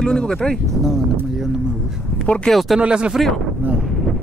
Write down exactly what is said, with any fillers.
¿Lo único que trae? No, no, yo no me gusta. ¿Por qué? ¿A usted no le hace el frío? No.